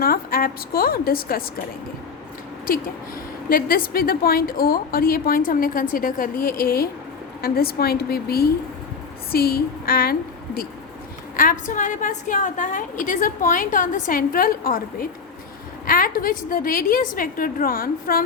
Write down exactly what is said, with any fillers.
Of apps को discuss करेंगे, ठीक है। Let this be the point ओ, और ये पॉइंट्स हमने कंसिडर कर लिए A and this point B B C and D. Apps हमारे पास क्या होता है, it is a point on the central orbit at which the radius vector drawn from